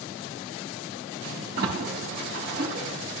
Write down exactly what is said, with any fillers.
(no speech)